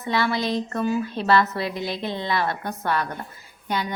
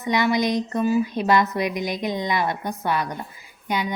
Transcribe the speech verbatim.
അസ്സലാമു അലൈക്കും. ഹിബാസ് വേൾഡിലേക്ക് എല്ലാവർക്കും സ്വാഗതം. ഞാൻ